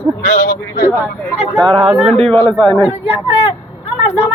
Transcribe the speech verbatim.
তার হাজবেন্ডই বলে চায় না।